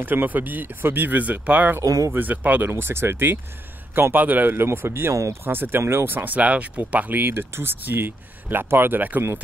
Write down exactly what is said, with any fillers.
Donc l'homophobie, phobie veut dire peur, homo veut dire peur de l'homosexualité. Quand on parle de l'homophobie, on prend ce terme-là au sens large pour parler de tout ce qui est la peur de la communauté